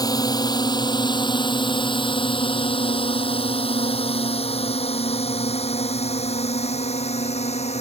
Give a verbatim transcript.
(no speech)